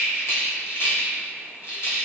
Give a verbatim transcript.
(no speech)